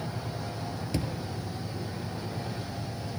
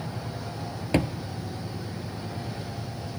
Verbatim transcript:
(no speech)